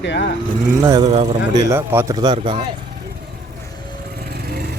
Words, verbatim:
இன்னும் எதுவும் வியாபாரம் முடியல, பார்த்துட்டு தான் இருக்காங்க.